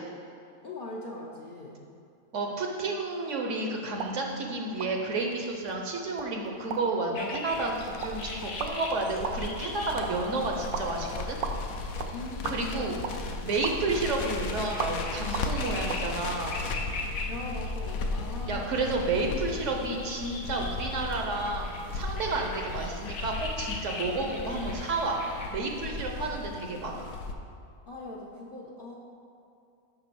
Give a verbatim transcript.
어, 알지, 알지. 어, 푸틴 요리 그 감자튀김 위에 그레이비 소스랑 치즈 올린 거 그거 완전 캐나다 음식 꼭 먹어야 되고 그리고 캐나다가 연어가 진짜 맛있거든? 그리고 메이플 시럽이 유명하다고 장풍 모양이잖아. 야 그래서 메이플 시럽이 진짜 우리나라랑 상대가 안 되게 맛있으니까 꼭 진짜 먹어보고 한번 사와. 메이플 시럽 하는데 되게 많아.